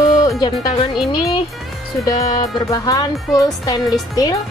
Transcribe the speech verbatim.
Jam tangan ini sudah berbahan full stainless steel